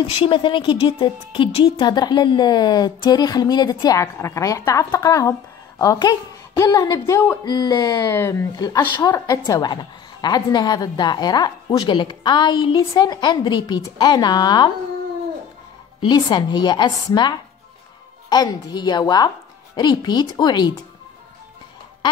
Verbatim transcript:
شي مثلا كي تجي كي تجي تهضر على التاريخ الميلاد تاعك راك رايح تعرف تقراهم. اوكي يلا نبداو الاشهر تاعنا. عندنا هذا الدائره واش قال لك I listen and repeat. انا listen هي اسمع and هي و repeat اعيد.